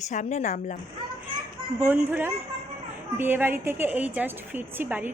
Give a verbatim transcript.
সামনে নামলাম। বন্ধুরা বিয়ে বাড়ি থেকে এই জাস্ট ফিরছি বাড়ির